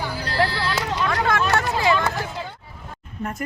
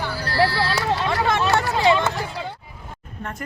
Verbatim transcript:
নাচের